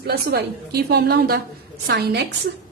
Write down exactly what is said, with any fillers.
plus Y की formula हुंदा sine x